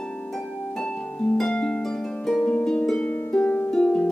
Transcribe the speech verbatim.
(no speech)